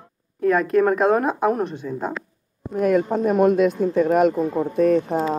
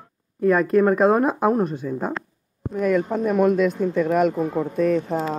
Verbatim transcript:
Y aquí en Mercadona a uno sesenta. Mira, y el pan de molde este integral con corteza